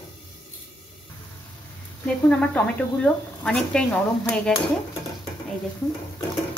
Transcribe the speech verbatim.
দেখুন আমার টমেটোগুলো অনেকটাই নরম হয়ে গেছে, এই দেখুন